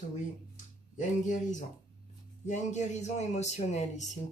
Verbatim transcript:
Oui, il y a une guérison. Il y a une guérison émotionnelle ici.